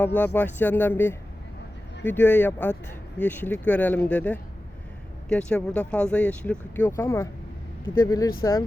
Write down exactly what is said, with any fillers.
Abla bahçenden bir videoya yap at, yeşillik görelim dedi. Gerçi burada fazla yeşillik yok ama gidebilirsem